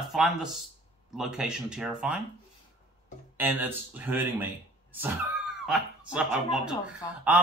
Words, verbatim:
I find this location terrifying, and it's hurting me. So, so I want to. Um,